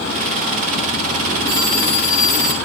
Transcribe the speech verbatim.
(no speech)